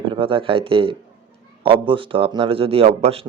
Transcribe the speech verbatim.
পেঁপের পাতা খাইতে অভ্যস্ত, আপনারা যদি অভ্যাস